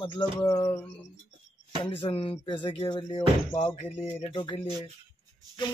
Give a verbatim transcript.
मतलब कंडीशन पैसे के लिए और भाव के लिए रेटों के लिए